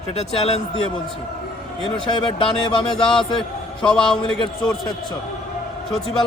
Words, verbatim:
সেটা চ্যালেঞ্জ দিয়ে বলছি, ইউনূস সাহেবের ডানে বামে যা আছে সব আওয়ামী লীগের চোর স্বেচ্ছক। সচিবালয়